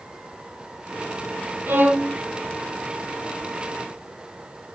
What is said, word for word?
(no speech)